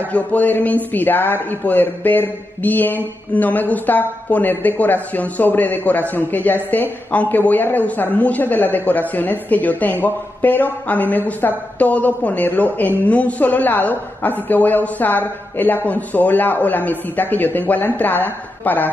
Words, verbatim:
yo poderme inspirar y poder ver bien. No me gusta poner decoración sobre decoración que ya esté, aunque voy a rehusar muchas de las decoraciones que yo tengo, pero a mí me gusta todo ponerlo en un solo lado, así que voy a usar la consola o la mesita que yo tengo a la entrada para